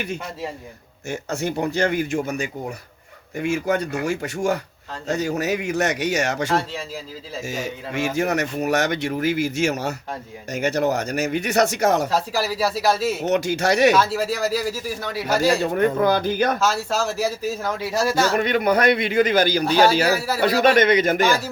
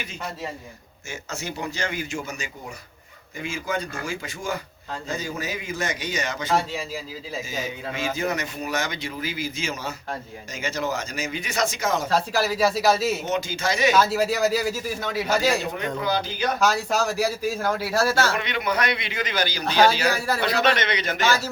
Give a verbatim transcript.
ਜੀ ਹਾਂਜੀ ਹਾਂਜੀ ਤੇ ਅਸੀਂ ਪਹੁੰਚਿਆ ਵੀਰ ਜੋ ਬੰਦੇ ਕੋਲ ਤੇ ਵੀਰ ਕੋ ਅੱਜ ਦੋ ਹੀ ਪਸ਼ੂ ਆ ਹਾਂਜੀ ਹੁਣ ਇਹ ਵੀਰ ਲੈ ਕੇ ਹੀ ਆਇਆ ਪਸ਼ੂ ਹਾਂਜੀ ਹਾਂਜੀ ਹਾਂਜੀ ਵੀਰ ਜੀ ਲੈ ਕੇ ਆਏ ਵੀਰਾਂ ਨੂੰ ਵੀਰ ਜੀ ਉਹਨਾਂ ਨੇ ਫੋਨ ਲਾਇਆ ਵੀ ਜ਼ਰੂਰੀ ਵੀਰ ਜੀ ਆਉਣਾ ਹਾਂਜੀ ਹਾਂਜੀ ਮੈਂ ਕਿਹਾ ਚਲੋ ਆ ਜਨੇ ਵੀਰ ਜੀ ਸਤਿ ਸ਼੍ਰੀ ਅਕਾਲ ਸਤਿ ਸ਼੍ਰੀ ਅਕਾਲ ਵੀਰ ਜੀ ਸਤਿ ਸ਼੍ਰੀ ਅਕਾਲ ਜੀ ਹੋਰ ਠੀਕ ਠਾਕ ਜੀ ਹਾਂਜੀ ਵਧੀਆ ਵਧੀਆ ਵੀਰ ਜੀ ਤੁਸੀਂ ਸੁਣਾਓ ਠੀਕ ਠਾਕ ਜੀ ਜੋਬਨ ਵੀ ਪਰਿਵਾਰ ਠੀਕ ਆ ਹਾਂਜੀ ਸਭ ਵਧੀਆ ਜੀ ਤੁਸੀਂ ਸੁਣਾਓ ਠੀਕ ਠਾਕ ਜੀ ਤਾਂ ਜੋਬਨ ਵੀਰ ਮਹਾ ਹੀ ਵੀਡੀਓ ਦੀ ਵਾਰੀ ਆਉਂਦੀ ਆ ਜੀ ਪਸ਼ੂ ਤੁਹਾਡੇ ਵੇਖ ਜਾਂਦੇ ਆ